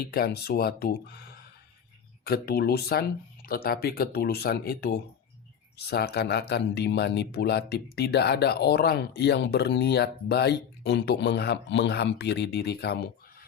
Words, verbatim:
ikan suatu ketulusan, tetapi ketulusan itu seakan-akan dimanipulatif. Tidak ada orang yang berniat baik untuk menghampiri diri kamu.